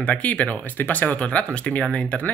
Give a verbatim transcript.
aquí, pero estoy paseado todo el rato, no estoy mirando en internet.